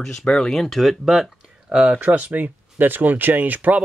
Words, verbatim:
just barely into it, but uh, trust me, that's going to change probably